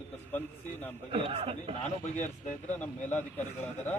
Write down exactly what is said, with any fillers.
ಸ್ಪಂದಿಸಿ ನಾನು ಬಗೆಹರಿಸ್ತೀನಿ. ನಾನು ಬಗೆಹರಿಸದೇ ಇದ್ರೆ ನಮ್ಮ ಮೇಲಾಧಿಕಾರಿಗಳಾದರ